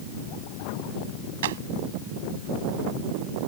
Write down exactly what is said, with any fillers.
(no speech)